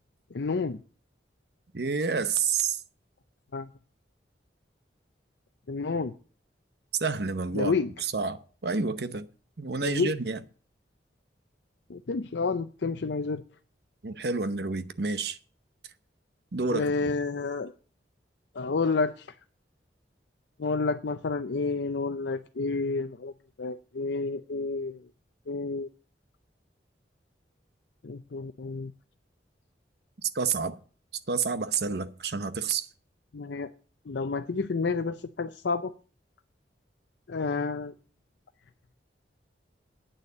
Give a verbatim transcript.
النون. يس. آه، النون. سهل والله نرويج. مش صعب، ايوه كده. نرويج. ونيجيريا. تمشي اه تمشي نيجيريا. حلوه النرويج، ماشي. دورك. آه، اقول لك نقول لك مثلا ايه نقول لك ايه نقول لك ايه ايه, إيه. استصعب استصعب احسن لك عشان هتخسر. ما هي لو ما تيجي في دماغي بس الحاجة الصعبة. آه